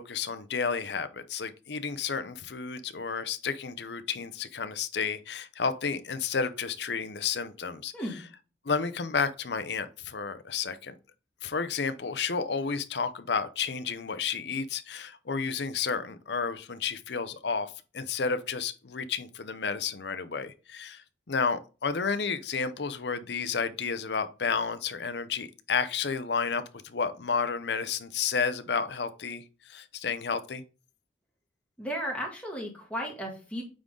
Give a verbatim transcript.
focus on daily habits like eating certain foods or sticking to routines to kind of stay healthy instead of just treating the symptoms. Hmm. Let me come back to my aunt for a second. For example, she'll always talk about changing what she eats or using certain herbs when she feels off instead of just reaching for the medicine right away. Now, are there any examples where these ideas about balance or energy actually line up with what modern medicine says about healthy, staying healthy? There are actually quite a few